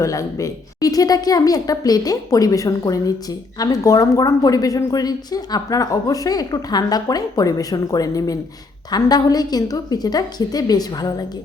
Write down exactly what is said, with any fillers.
লাগবে। পিঠেটাকে আমি একটা প্লেটে পরিবেশন করে নিচ্ছি। আমি গরম গরম পরিবেশন করে নিচ্ছি, আপনারা অবশ্যই একটু ঠান্ডা করে পরিবেশন করে নেবেন। ঠান্ডা হলেই কিন্তু পিঠেটা খেতে বেশ ভালো লাগে।